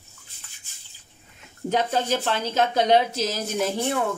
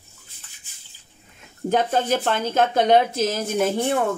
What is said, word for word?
जब तक ये पानी का कलर चेंज नहीं होगा